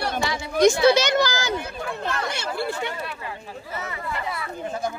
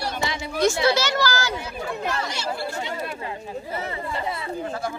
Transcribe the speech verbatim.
Student one.